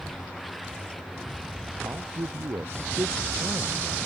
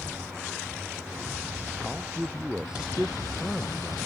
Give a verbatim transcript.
I'll give you a good time.